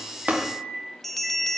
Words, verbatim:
(no speech)